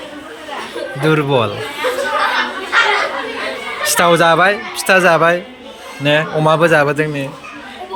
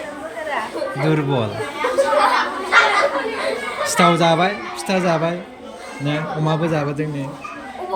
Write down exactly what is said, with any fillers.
दुरबल सिथाव जाबाय फिथा जाबाय ने अमाबो जाबोदों ने